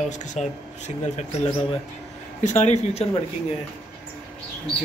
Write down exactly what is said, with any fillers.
उसके साथ signal factor लगा हुआ है। ये सारी फ्यूचर वर्किंग है।